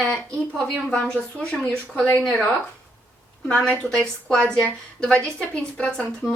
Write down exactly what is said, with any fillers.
i powiem Wam, że służy mi już kolejny rok. Mamy tutaj w składzie dwadzieścia pięć procent